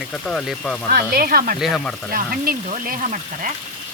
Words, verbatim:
ಲೇಹ ಮಾಡ್ತಾರೆ ಲೇಹ ಮಾಡ್ತಾರೆ ಹಣ್ಣಿಂದು ಲೇಹ ಮಾಡ್ತಾರೆ